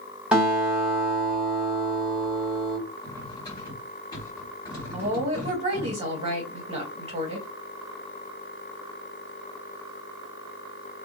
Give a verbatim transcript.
Oh, it would Brayley's all right, not retorted.